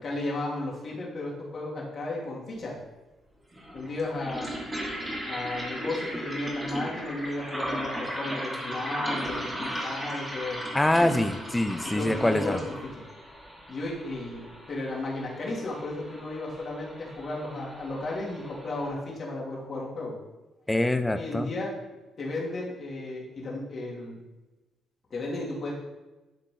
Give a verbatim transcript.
acá le llamábamos los flippers, pero estos juegos arcade con fichas. Donde ibas a, a negocios que tenían las máquinas, donde ibas a jugar con los Ah, sí, sí, sí, sé cuáles son. Y hoy, y, pero eran máquinas carísimas, por eso uno iba solamente a jugarlos a, a locales y compraba una ficha para poder jugar un juego. Exacto. Hoy en día te venden, eh, y tam, eh, te venden y tú puedes